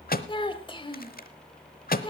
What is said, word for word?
Your turn.